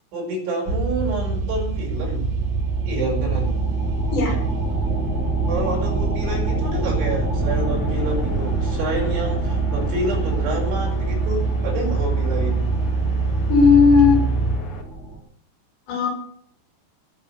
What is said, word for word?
Hobi kamu nonton film? Iya beneran. Ya, Kalau ada hobi lain gitu ada nggak kayak selain nonton film gitu? Selain yang nonton film, nonton drama gitu, ada nggak hobi lain? hmm,